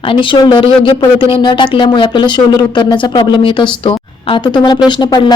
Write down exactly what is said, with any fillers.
आणि शोल्डर योग्य पद्धतीने न टाकल्यामुळे आपल्याला शोल्डर उतरण्याचा प्रॉब्लेम येत असतो. आता तुम्हाला प्रश्न पडला